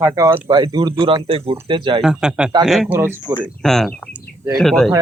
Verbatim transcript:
সাখাওয়াত ভাই দূর দূরান্তে ঘুরতে যায় টাকা খরচ করে। হ্যাঁ